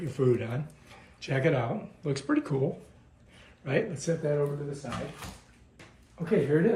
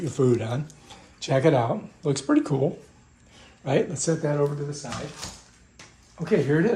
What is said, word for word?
your food on. Check it out. Looks pretty cool, right? Let's set that over to the side. Okay, here it is.